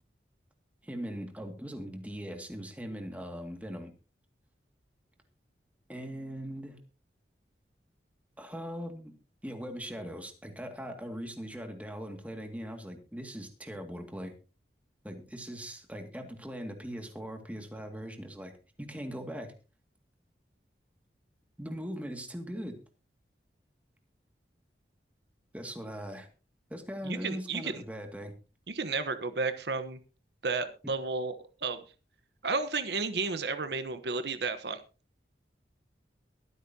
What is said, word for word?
Him and uh, it was with D S. It was him and um Venom. And um yeah, Web of Shadows. Like I, I I recently tried to download and play that again. I was like, this is terrible to play. Like this is like after playing the P S four, P S five version, it's like you can't go back. The movement is too good. That's what I. That's kind You of can that's you kind of a can bad thing. you can never go back from that level of I don't think any game has ever made mobility that fun.